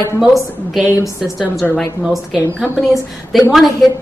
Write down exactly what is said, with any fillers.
Like most game systems or like most game companies, they want to hit